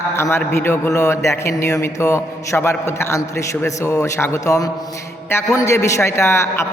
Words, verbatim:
আমার ভিডিওগুলো দেখেন নিয়মিত, সবার প্রতি আন্তরিক শুভেচ্ছা ও স্বাগতম। এখন যে বিষয়টা